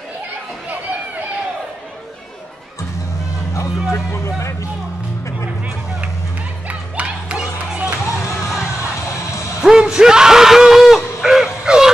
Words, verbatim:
From Chicago!